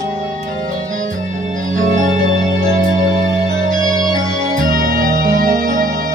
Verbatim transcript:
(no speech)